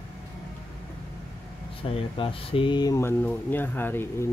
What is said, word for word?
Saya kasih menunya hari ini.